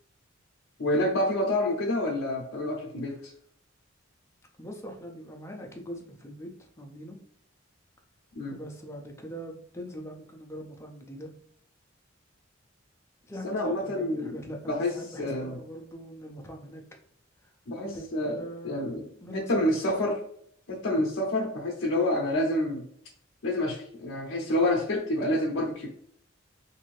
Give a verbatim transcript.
وهناك بقى في مطاعم وكده ولا بتعملوا اكل في البيت؟ بص احنا بيبقى معانا اكيد جزء في البيت عاملينه، مم. بس بعد كده بتنزل بقى ممكن نجرب مطاعم جديدة. في بس انا حاجات لا عامة في حاجات لا، بس ساعات بحس بحس برضه ان المطاعم هناك بحس بتبقى يعني حتة من منافسة. السفر حتة من السفر بحس اللي هو انا لازم لازم اشوي، يعني بحس اللي هو انا سافرت يبقى لازم باربيكيو.